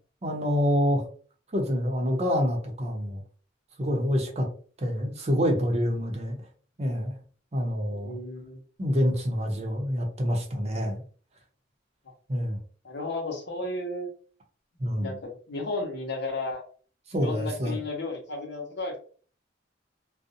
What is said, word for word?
あの、そうですね、あの、ガーナとかもすごい美味しかって、すごいボリュームで、ええ、あへの、え。現地の味をやってましたね。あ、ええ、なるほど、そういう、なんか、うん。日本にいながら、いろんなそうです。国の料理食べるのとか